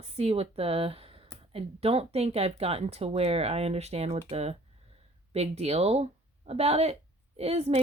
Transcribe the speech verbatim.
see what the... I don't think I've gotten to where I understand what the big deal about it is. Maybe